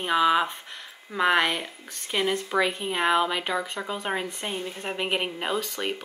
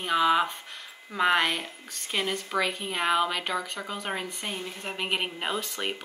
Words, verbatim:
off. My skin is breaking out. My dark circles are insane because I've been getting no sleep.